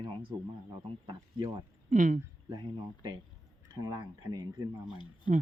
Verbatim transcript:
ท้องสูงมากเราต้องตัดยอดและให้น้องแตกข้างล่างแขนงขึ้นมาใหม่